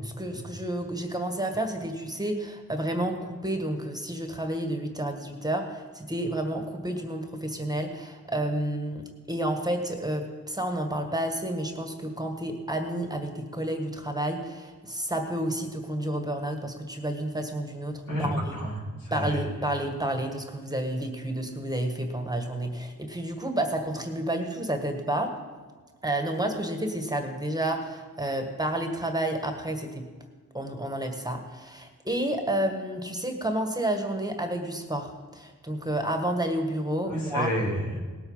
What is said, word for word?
Ce que ce que je que j'ai commencé à faire, c'était, tu sais, heu, vraiment couper donc heu, si je travaillais de huit heures à dix-huit heures, c'était vraiment couper du monde professionnel. Hem et en fait, heu, ça, on n'en parle pas assez, mais je pense que quand tu es ami avec tes collègues du travail, ça peut aussi te conduire au burn-out parce que tu vas d'une façon ou d'une autre Ouais, parler, parfois, c'est vrai. parler, parler, parler de ce que vous avez vécu, de ce que vous avez fait pendant la journée et puis du coup, bah, ça contribue pas du tout, ça t'aide pas. Heu, donc moi, ce que j'ai fait, c'est ça. Donc déjà, heu, parler de travail, après c'était on on enlève ça et hem, tu sais, commencer la journée avec du sport. Donc heu, avant d'aller au bureau, Oui, moi c'est